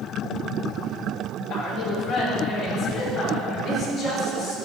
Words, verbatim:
Our little friend, Harriet Smith, is just